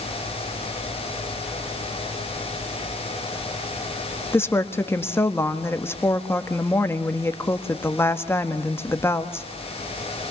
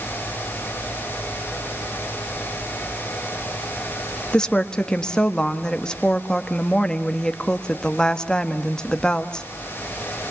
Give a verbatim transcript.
This work took him so long that it was four o'clock in the morning when he had quilted the last diamond into the belt.